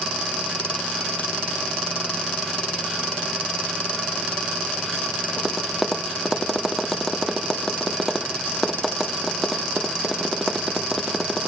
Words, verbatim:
(no speech)